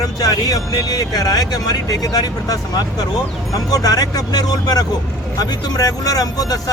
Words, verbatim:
कर्मचारी अपने लिए ये कह रहा है कि हमारी ठेकेदारी प्रथा समाप्त करो, हमको डायरेक्ट अपने रोल पे रखो। अभी तुम रेगुलर हमको दस